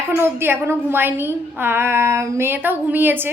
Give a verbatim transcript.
এখনো অবধি এখনো ঘুমায়নি, আর মেয়েটাও ঘুমিয়েছে।